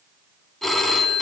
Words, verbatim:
(no speech)